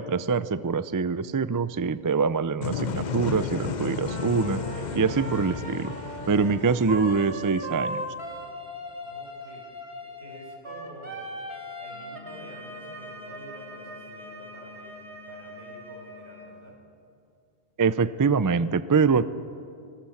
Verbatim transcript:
atrasarse, por así decirlo, si te va mal en una asignatura, si repudias una, y así por el estilo. Pero en mi caso yo duré seis años. Efectivamente, pero